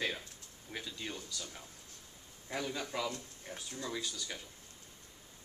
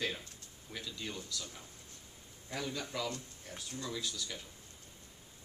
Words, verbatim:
data. We have to deal with it somehow. Handling that problem adds three more weeks to the schedule.